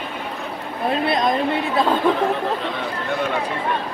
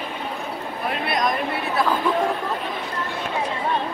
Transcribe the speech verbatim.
Olme, olme di tahu.